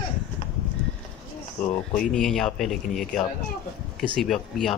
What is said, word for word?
तो कोई नहीं है यहाँ पे, लेकिन ये कि आप किसी भी वक्त भी यहाँ